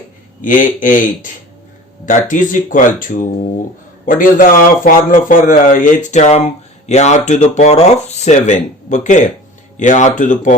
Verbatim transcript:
A eight. That is equal to, what is the formula for uh, eighth term? A r to the power of seven. Okay. A r to the power